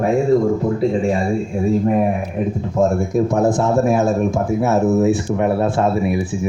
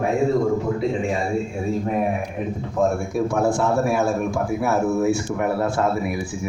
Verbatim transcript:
வயது ஒரு பொருட்டு கிடையாது. எதையுமே எடுத்துகிட்டு போகிறதுக்கு பல சாதனையாளர்கள் பார்த்திங்கன்னா அறுபது வயசுக்கு மேலே தான் சாதனைகள் செஞ்சு